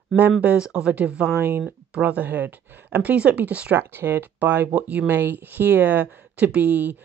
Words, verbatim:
members of a divine brotherhood. And please don't be distracted by what you may hear to be